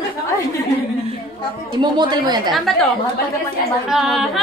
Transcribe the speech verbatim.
Imumodel mo yan, Dan. Ano ba to?